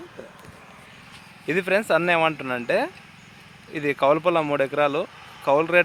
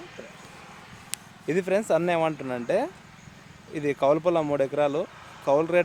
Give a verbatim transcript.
ఇది ఫ్రెండ్స్ అన్న ఏమంటున్నంటే ఇది కౌలు పొలం మూడు ఎకరాలు కౌలు రేట్